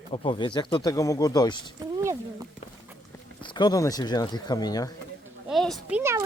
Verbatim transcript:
Opowiedz, jak do tego mogło dojść? Nie wiem. Skąd one się wzięły na tych kamieniach? E, spinały